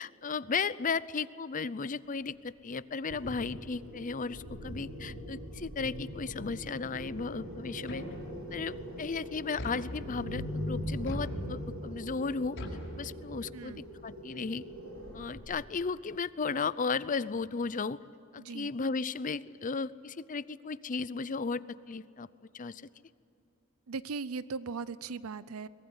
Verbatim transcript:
अ, मैं मैं ठीक हूँ, मैं मुझे कोई दिक्कत नहीं है, पर मेरा भाई ठीक रहे और उसको कभी अ, किसी तरह की कोई समस्या ना आए भ भविष्य में। पर कहीं न कहीं मैं आज भी भावनात्मक रूप से बहुत अ अ, कमज़ोर हूँ, बस मैं उसको हुँ, दिखाती नहीं। अ, चाहती हूँ कि मैं थोड़ा और मज़बूत हो जाऊँ, जी। ताकि भविष्य में अ, किसी तरह की कोई चीज़ मुझे और तकलीफ़ ना पहुँचा सके। देखिए, ये तो बहुत अच्छी बात है।